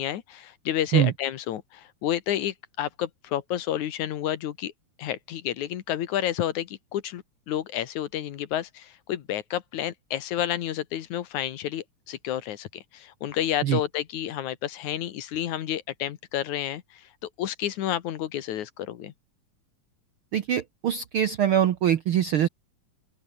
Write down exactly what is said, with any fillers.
आए, जब ऐसे हुँ, अटेम्प्ट्स हों। वो तो एक आपका प्रॉपर सॉल्यूशन हुआ जो कि है, ठीक है। लेकिन कभी-कभार ऐसा होता है कि कुछ लोग ऐसे होते हैं जिनके पास कोई बैकअप प्लान ऐसे वाला नहीं हो सकता जिसमें वो फाइनेंशियली सिक्योर रह सकें। उनका या तो जी। होता है कि हमारे पास है नहीं इसलिए हम ये अटेम्प्ट कर रहे हैं, तो उस केस में आप उनको क्या सजेस्ट करोगे? देखिए, उस केस में मैं उनको एक ही चीज़ सजेस्ट